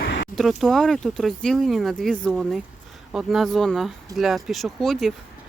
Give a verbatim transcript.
Тротуари тут розділені на дві зони. Одна зона для пішоходів